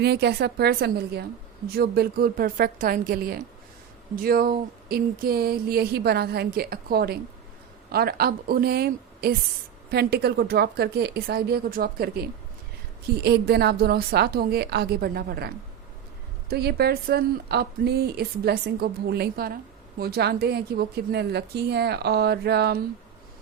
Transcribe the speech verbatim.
इन्हें एक ऐसा पर्सन मिल गया जो बिल्कुल परफेक्ट था इनके लिए, जो इनके लिए ही बना था, इनके अकॉर्डिंग। और अब उन्हें इस पेंटिकल को ड्रॉप करके, इस आइडिया को ड्रॉप करके कि एक दिन आप दोनों साथ होंगे, आगे बढ़ना पड़ रहा है। तो ये पर्सन अपनी इस ब्लेसिंग को भूल नहीं पा रहा। वो जानते हैं कि वो कितने लकी हैं और